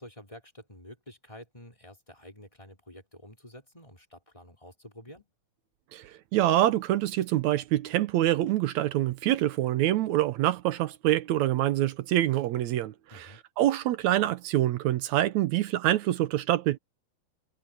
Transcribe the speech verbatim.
solcher Werkstätten Möglichkeiten, erste eigene kleine Projekte umzusetzen, um Stadtplanung auszuprobieren? Ja, du könntest hier zum Beispiel temporäre Umgestaltungen im Viertel vornehmen oder auch Nachbarschaftsprojekte oder gemeinsame Spaziergänge organisieren. Mhm. Auch schon kleine Aktionen können zeigen, wie viel Einfluss auf das Stadtbild